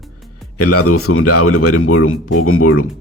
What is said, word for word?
എല്ലാ ദിവസവും രാവിലെ വരുമ്പോഴും പോകുമ്പോഴും